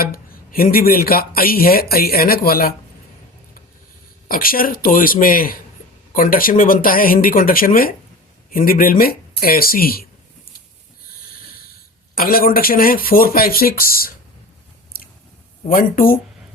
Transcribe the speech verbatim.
Hindi Braille का आई है, आई ऐनक वाला अक्षर, तो इसमें कॉन्ट्रैक्शन में बनता है, हिंदी कॉन्ट्रैक्शन में, हिंदी ब्रेल में ऐसी। अगला कॉन्ट्रैक्शन है four five six one two